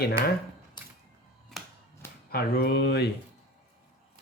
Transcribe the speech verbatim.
นะผ่านเลย